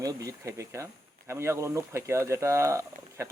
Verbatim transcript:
আমিও ভিজিট খাইপেখা আমি ইয়াগুলো নুক ফাইকা যেটা